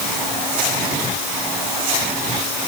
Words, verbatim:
(no speech)